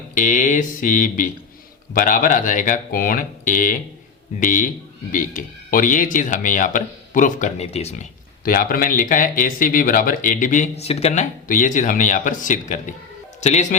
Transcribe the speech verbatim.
ए C B बराबर आ जाएगा कोण ए डी बी के। और ये चीज़ हमें यहाँ पर प्रूफ करनी थी इसमें। तो यहाँ पर मैंने लिखा है ए सी बी बराबर ए डी बी सिद्ध करना है, तो ये चीज़ हमने यहाँ पर सिद्ध कर दी। चलिए इसमें